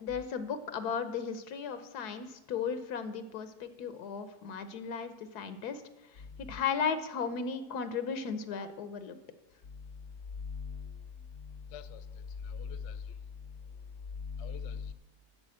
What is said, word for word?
There's a book about the history of science told from the perspective of marginalized scientists. It highlights how many contributions were overlooked. That's fascinating. I always assume, I always assume